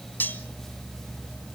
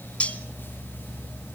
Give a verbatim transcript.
(no speech)